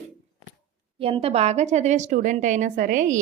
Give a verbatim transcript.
ఎంత బాగా చదివే స్టూడెంట్ అయినా సరే